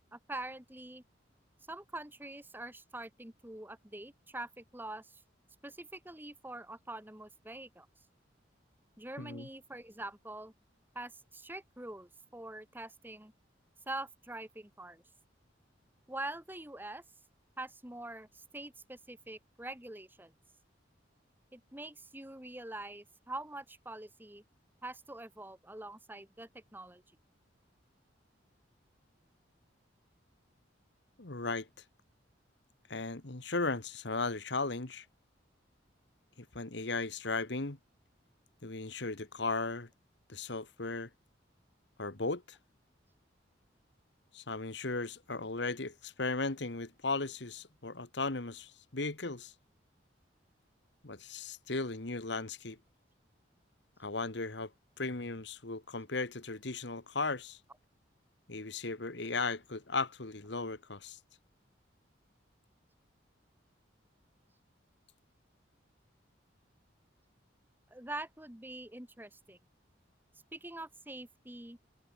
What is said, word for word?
Apparently, some countries are starting to update traffic laws specifically for autonomous vehicles. Mhm. Germany, for example, has strict rules for testing self driving cars, while the U S has more state specific regulations. It makes you realize how much policy has to evolve alongside the technology. Right. And insurance is another challenge. If an A I is driving, do we insure the car, the software, or both? Some insurers are already experimenting with policies for autonomous vehicles, but it's still a new landscape. I wonder how premiums will compare to traditional cars. Maybe safer A I could actually lower costs. That would be interesting. Speaking of safety,